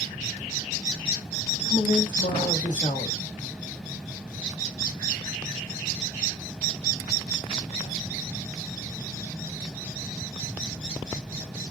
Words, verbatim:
Moment mal geschaut.